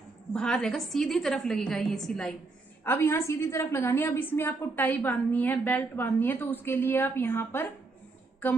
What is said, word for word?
बाहर रहेगा, सीधी तरफ लगेगा ये सिलाई। अब यहाँ सीधी तरफ लगानी है। अब इसमें आपको टाई बांधनी है, बेल्ट बांधनी है, तो उसके लिए आप यहाँ पर